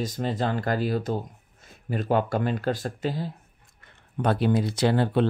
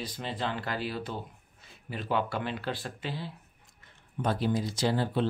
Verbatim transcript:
इसमें जानकारी हो तो मेरे को आप कमेंट कर सकते हैं। बाकी मेरे चैनल को